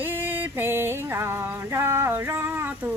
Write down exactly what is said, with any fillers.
เพลงอ่อนเราร้อง